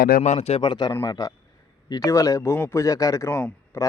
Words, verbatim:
నిర్మాణం చేపడతారన్నమాట. ఇటీవలే భూమి పూజ కార్యక్రమం